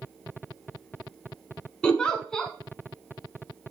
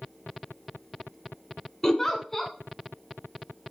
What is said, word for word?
(no speech)